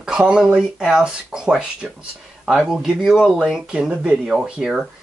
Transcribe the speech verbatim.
commonly asked questions. I will give you a link in the video here